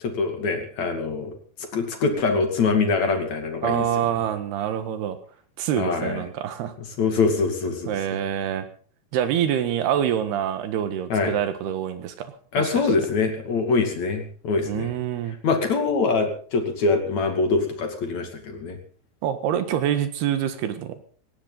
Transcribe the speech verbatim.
ちょっとね、あの、作、作ったのをつまみながらみたいなのがいいんですよね。ああ、なるほど。ツーですね、なんはか い。そうそうそうそうそうそう。ええ、じゃあビールに合うような料理を作られるはい。ことが多いんですか、もあ、そうですしかして。ね。お、多いですね。多いでうーすね。ん。まあ今日はちょっと違って、麻婆豆腐とか作りましたけどね。あ、あれ今日平日ですけれども。